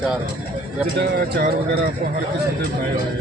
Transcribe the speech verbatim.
ਚਾਰ ਜਿੱਦਾਂ ਅਚਾਰ ਵਗੈਰਾ ਆਪਾਂ ਹਰ ਕਿਸਮ ਦੇ ਬਣਾਏ ਹੋਏ